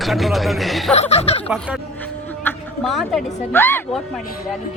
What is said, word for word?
ಖಂಡಿತ ಇದೆ. ಮಾತಾಡಿ ಸರ್, ವೋಟ್ ಮಾಡಿದ್ದೀರಾ?